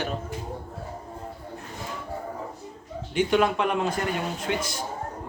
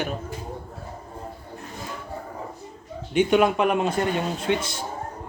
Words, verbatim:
Dito lang pala mga sir yung switch